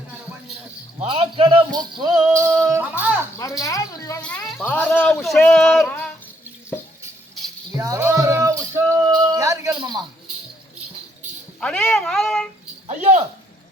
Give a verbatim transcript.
மாக்கட முக்கு பாரா உஷார் யாரு கேளு மாமா. அடே மாதவன் ஐயா